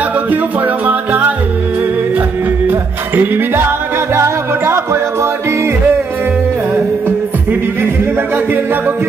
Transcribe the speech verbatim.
I go kill for your mother. If you be down, I go die for your body. If you be killing, I go kill, I go kill.